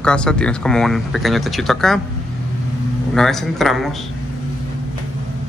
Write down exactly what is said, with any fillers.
Casa tienes como un pequeño techito acá. Una vez entramos,